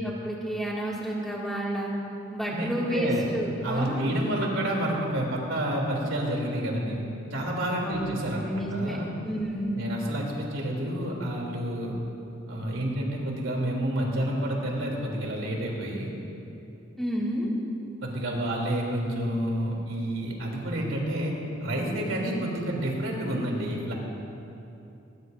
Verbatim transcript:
అప్పటికి అనవసరంగా వాళ్ళ బట్టలు అంటే వేస్ట్. ఆ! అలా చేయడం వల్ల కూడా మనకొక కొత్త పరిచయాలు జరిగినాయి గదండీ! చాలా బాగా ట్రీట్ అవునవును. చేశారనమాట. నిజమే. హ్మ్. నేనస్సలు ఎక్స్‌పెక్ట్ చేయలేదు. ఆళ్ళు ఆహ్, ఏంటంటే కొద్దిగా మేము మధ్యాహ్నం కూడా తినలేదు కొద్దిగా ఇలా లేట్ అయిపోయి. హ్మ్. కొద్దిగా వాళ్ళే కొంచెం ఈ అది కూడా ఏంటంటే రైసే కానీ కొద్దిగా డిఫరెంట్‌గుందండి. ఇట్లా